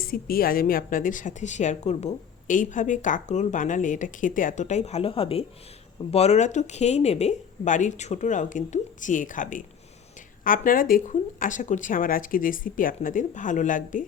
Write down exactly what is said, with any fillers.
Recipe আজ আমি আপনাদের সাথে শেয়ার করব। এইভাবে কাঁকরোল বানালে এটা খেতে এতটাই ভালো হবে, বড়রা তো খেয়েই নেবে, বাড়ির ছোটরাও কিন্তু চেয়ে খাবে। আপনারা দেখুন, আশা করছি আমার আজকের রেসিপি আপনাদের ভালো লাগবে।